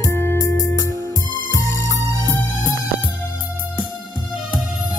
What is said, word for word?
(no speech)